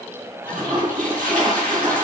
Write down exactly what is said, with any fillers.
(no speech)